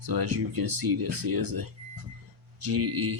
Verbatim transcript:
So as you can see, this is a G E